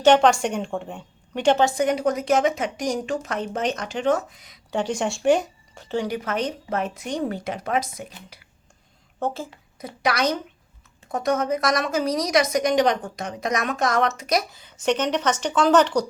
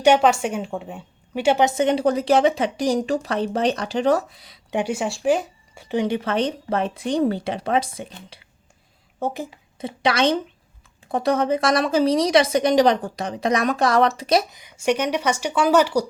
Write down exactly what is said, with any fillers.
Metre per second করবে। Metre per second করলে কী হবে, থার্টি ইন্টু ফাইভ বাই আঠেরো দ্যাট ইস আসবে twenty five by three metre per second. ওকে, তো time কত হবে, কারণ আমাকে মিনিট আর সেকেন্ডে বার করতে হবে, তাহলে আমাকে আওয়ার থেকে সেকেন্ডে ফার্স্টে কনভার্ট করতে